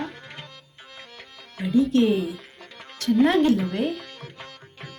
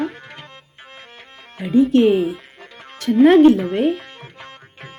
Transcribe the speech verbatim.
ಅಡಿಗೆ ಚೆನ್ನಾಗಿಲ್ಲವೇ?